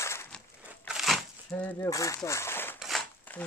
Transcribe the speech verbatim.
天边会照。